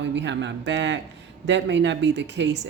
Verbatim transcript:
behind my back. That may not be the case